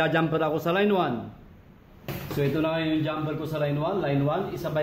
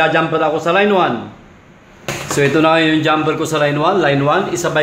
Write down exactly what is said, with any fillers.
Jumper ako sa line one. So ito na yung jumper ko sa line one. Line one, isabay